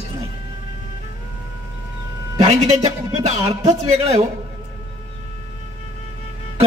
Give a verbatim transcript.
नाही, कारण की त्यांच्या कृपेचा अर्थच वेगळा आहे हो.